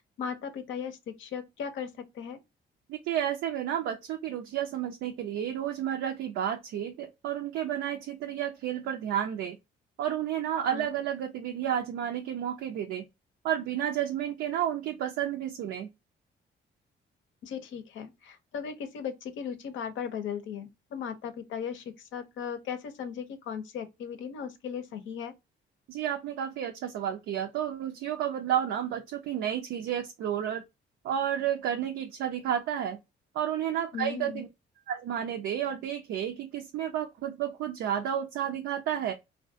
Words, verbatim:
माता-पिता या शिक्षक क्या कर सकते हैं? देखिए ऐसे में ना बच्चों की रुचियां समझने के लिए रोजमर्रा की बातचीत और उनके बनाए चित्र या खेल पर ध्यान दें और उन्हें ना हाँ, अलग अलग गतिविधियां आजमाने के मौके भी दें और बिना जजमेंट के ना उनकी पसंद भी सुने। जी ठीक है। तो अगर किसी बच्चे की रुचि बार-बार बदलती है, तो माता-पिता या शिक्षक अ, कैसे समझे कि कौन-सी एक्टिविटी ना उसके लिए सही है? जी आपने काफी अच्छा सवाल किया। तो रुचियों का बदलाव ना बच्चों की नई चीजें एक्सप्लोर और करने की इच्छा दिखाता है और उन्हें ना कई हुँ, गतिविधियां आजमाने दे और देखे कि किसमें वह खुद ब खुद ज्यादा उत्साह दिखाता है।